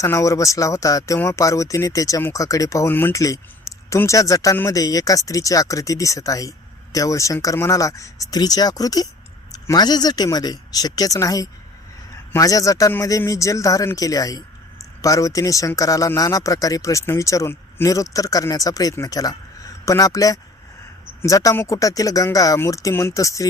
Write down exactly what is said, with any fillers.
आसनावर बसला होता तेव्हा पार्वतीने त्याच्या मुखाकडे पाहून म्हटले, तुमच्या जटांमध्ये एका स्त्रीची आकृती दिसत आहे. त्यावर शंकर म्हणाला, स्त्रीची आकृती? माझ्या जटेमध्ये? शक्यच नाही. माझ्या जटांमध्ये मी जल धारण केले आहे. पार्वतीने शंकराला नाना प्रकारे प्रश्न विचारून निरुत्तर करण्याचा प्रयत्न केला, पण आपल्या जटामुकुटातील गंगा मूर्तिमंत स्त्री